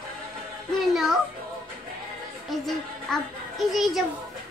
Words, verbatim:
You know, is it a, it is a